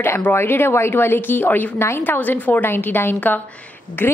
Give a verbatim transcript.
embroidered है white वाले की, और ये nine thousand four ninety nine का ग्रे